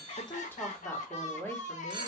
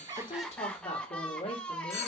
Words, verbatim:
But don't talk about going away from me.